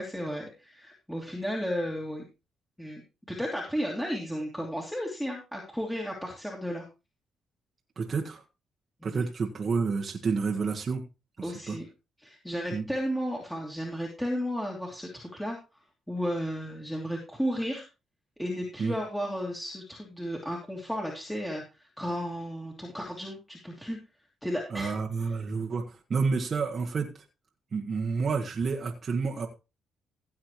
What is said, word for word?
c'est vrai. Au final, heu, oui. Mmh. Peut-être après, il y en a, ils ont commencé aussi, hein, à courir à partir de là. Peut-être. Peut-être que pour eux, heu, c'était une révélation, on sait pas. Aussi. J'aurais Mmh. tellement enfin, j'aimerais tellement avoir ce truc-là où, heu, j'aimerais courir et ne plus Mmh. avoir, heu, ce truc d'inconfort là, tu sais, heu, quand ton cardio, tu peux plus, tu es là. Ah, je vois. Non, mais ça, en fait, m moi, je l'ai actuellement à